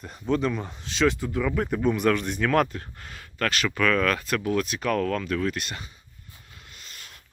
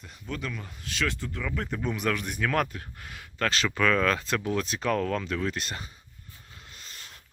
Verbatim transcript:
Будемо щось тут робити, будемо завжди знімати, так щоб це було цікаво вам дивитися.